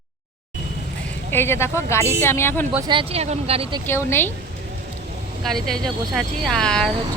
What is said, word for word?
এই যে দেখো গাড়িতে আমি এখন বসে আছি, এখন গাড়িতে কেউ নেই, গাড়িতে এই যে বসে আছি। আর হচ্ছে